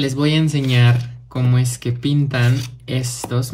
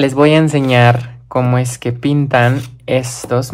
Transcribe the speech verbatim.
Les voy a enseñar cómo es que pintan estos